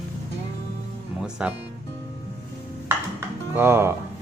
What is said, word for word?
หมูสับก็